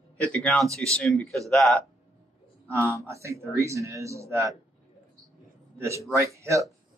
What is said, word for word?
hit the ground too soon because of that. Um, I think the reason is, is that this right hip